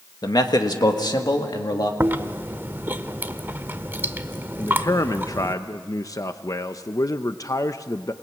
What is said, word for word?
The method is both simple and reliable. In the Curriman tribe of New South Wales, the wizard retires to the